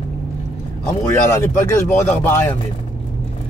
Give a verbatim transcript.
אמרו יאללה ניפגש בעוד ארבעה ימים.